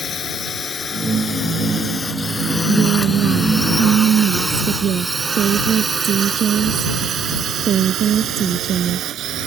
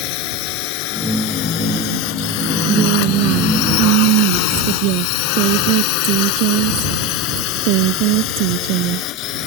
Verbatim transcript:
You're now with your favorite D Js, favorite D J.